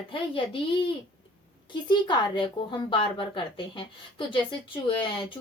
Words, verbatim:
है यदि किसी कार्य को हम बार बार करते हैं, तो जैसे